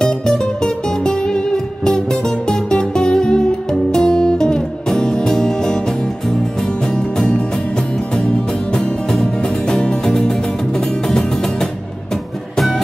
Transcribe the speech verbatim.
(no speech)